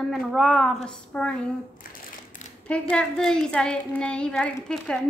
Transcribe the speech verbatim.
I'm in raw this spring. Picked up these I didn't need, but I didn't pick up